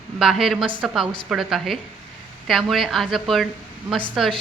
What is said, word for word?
बाहेर मस्त पाऊस पडत आहे, त्यामुळे आज आपण मस्त